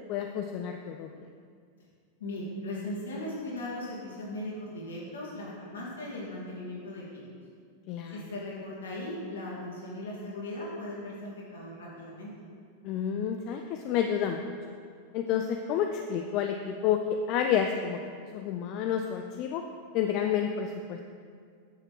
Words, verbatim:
pueda funcionar todo bien. Mire, lo esencial es cuidar los servicios médicos directos, la farmacia y el mantenimiento de equipos. Si Claro. se recorta ahí, la atención y la seguridad pueden verse afectados rápidamente. Mm, sabes que eso me ayuda mucho. Entonces, ¿cómo explico al equipo que áreas como recursos humanos o archivos tendrán menos presupuesto?